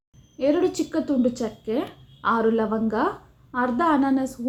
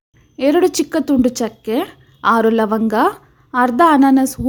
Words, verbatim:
ಎರಡು ಚಿಕ್ಕ ತುಂಡು ಚಕ್ಕೆ, ಆರು ಲವಂಗ, ಅರ್ಧ ಅನಾನಸ್